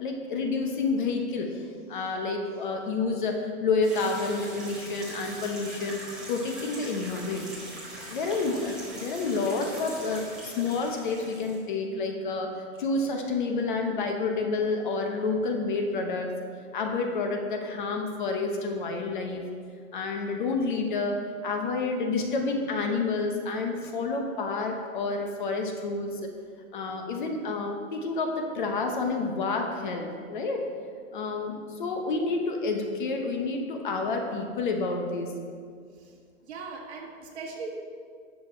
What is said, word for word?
like reducing vehicle uh, like uh, use uh, lower carbon emission and pollution, protecting the environment. There are there are lots of uh, small steps we can take, like uh, choose sustainable and biodegradable or local made products, avoid products that harm forest and wildlife, and don't litter, avoid disturbing animals, and follow park or forest rules. Uh, even uh, picking up the trash on a walk help, right? Um, so we need to educate, we need to aware people about this. Yeah, and especially